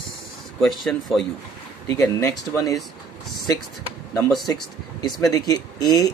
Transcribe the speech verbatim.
Question for you, ठीक है। Next one is sixth, number sixth, इसमें देखिए ए